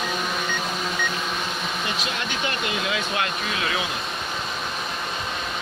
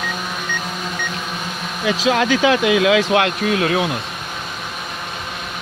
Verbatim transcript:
E c'è additate il S Y Q Lorionos.